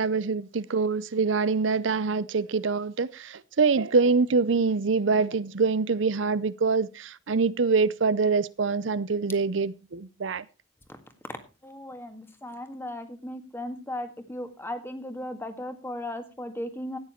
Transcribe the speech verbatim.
cybersecurity course. Regarding that, I have checked it out. So it's going to be easy, but it's going to be hard because I need to wait for the response until they get back. Oh, I understand that. It makes sense that if you, I think it were better for us for taking a